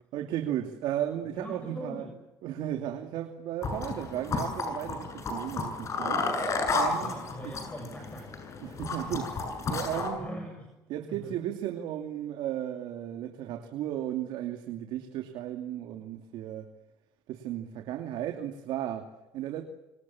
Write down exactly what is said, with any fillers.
Okay, gut. Ähm, ich habe noch ein paar. Ja, ich habe äh, ein paar weitere Fragen. Wir haben sogar beide richtig gelungen. Ähm, jetzt geht es hier ein bisschen um äh, Literatur und ein bisschen Gedichte schreiben und hier ein bisschen Vergangenheit. Und zwar in der